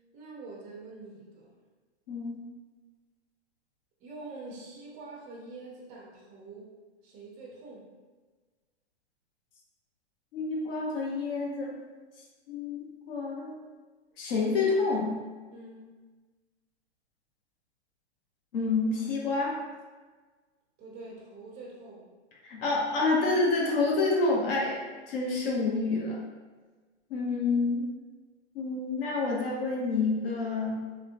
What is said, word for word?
那我再问你一个，嗯，用西瓜和椰子打头，谁最痛？西瓜和椰子，西瓜谁最痛？嗯，嗯，西瓜。不对，头最痛。啊啊，对对对，头最痛，哎，真是无语了。嗯嗯，那我再问你一个，